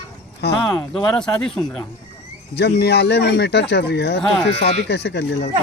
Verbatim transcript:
हाँ, हाँ दोबारा शादी सुन रहा हूँ। जब न्यायालय में मैटर चल रही है हाँ, तो फिर शादी कैसे कर लिया लड़का?